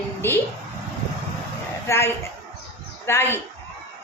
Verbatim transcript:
రాగి రాగి